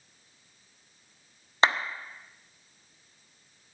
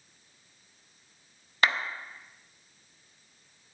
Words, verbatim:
(no speech)